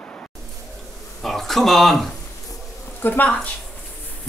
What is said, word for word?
Oh, come on! Good match.